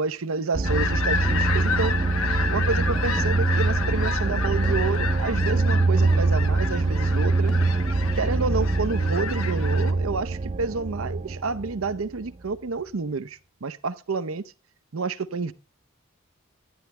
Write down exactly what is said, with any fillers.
as finalizações estatísticas. Então, uma coisa que eu percebo é que nessa premiação da Bola de Ouro, às vezes uma coisa pesa mais, às vezes outra. Querendo ou não, quando o Rodri ganhou, eu acho que pesou mais a habilidade dentro de campo e não os números. Mas, particularmente, não acho que eu estou em